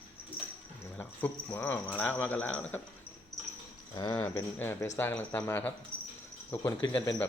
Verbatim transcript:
มาแล้วฟึบมาแล้วมากันแล้วนะครับอ่าเป็นเออเบสต้ากำลังตามมาครับทุกคนขึ้นกันเป็นแบบ